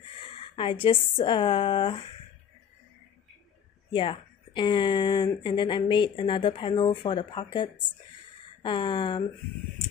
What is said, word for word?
I just uh yeah and and then I made another panel for the pockets. um